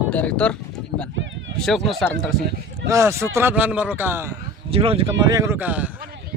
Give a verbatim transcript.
Direktur Iman. Besok nusar ntar sih. Ah, setelah bulan baru ka, jinglong jika mariang ruka.